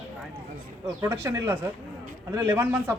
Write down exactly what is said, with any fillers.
protection ಇಲ್ಲ sir, ಅಂದರೆ eleven months